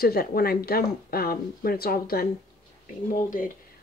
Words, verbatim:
so that when I'm done, um, when it's all done being molded,